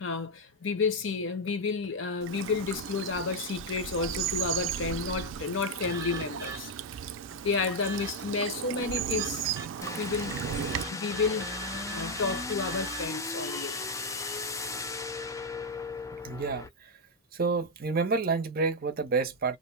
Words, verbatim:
uh, we will see we will uh, we will disclose our secrets also to our friend, not not family members. They are the mis- ma- so many things we will we will uh, talk to our friends only. Yeah. So remember lunch break was the best part.